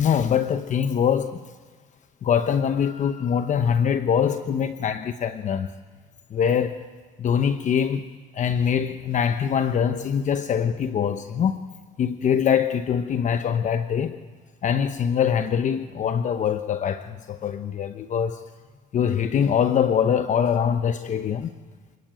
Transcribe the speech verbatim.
No, but the thing was, Gautam Gambhir took more than one hundred balls to make ninety-seven runs, where Dhoni came and made ninety-one runs in just seventy balls. You know, he played like T twenty match on that day, and he single-handedly won the World Cup. I think so for India because he was hitting all the baller all around the stadium,